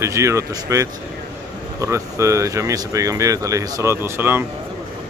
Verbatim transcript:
Gjiro të shpejt rreth xhamisë së pejgamberit alayhi salatu wasalam